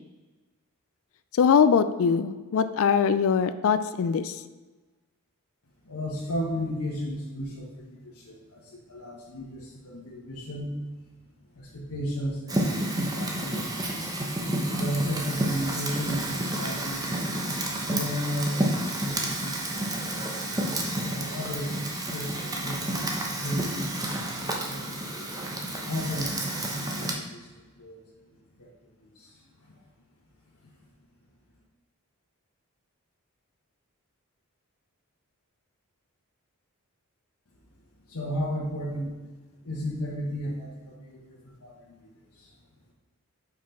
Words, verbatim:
So, how about you? What are your thoughts in this? Uh, strong communication is crucial for leadership as it allows leaders to convey vision, expectations, and responsibilities. Without effective communication, employees, governors, and others experience conflict, opportunities, influence, and effectiveness. So, how important is integrity and ethical behavior for modern leaders?